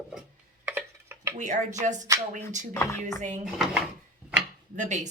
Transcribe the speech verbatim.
we are just going to be using the base.